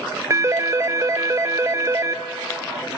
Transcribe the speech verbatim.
(no speech)